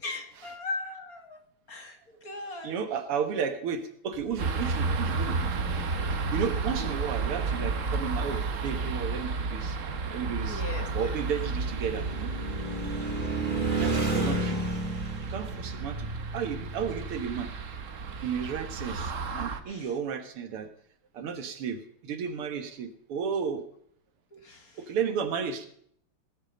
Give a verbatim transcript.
You God. know, I, I'll be like, wait, okay, who's who's who's you know, once in a while you have to like come in my oh babe, you know, let me do this, let me do this, Yes. or babe, let's do this together. You know, that is the one thing. You can't force a man to how you how will you tell a man in his right sense and in your own right sense that I'm not a slave. You didn't marry a slave. Oh, okay, let me go and marry a slave.